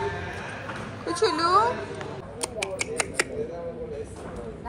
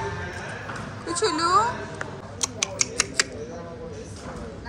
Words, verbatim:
Kuchulu.